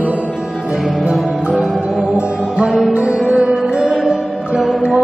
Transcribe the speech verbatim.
Hãy subscribe cho kênh Ghiền Mì Gõ để không bỏ lỡ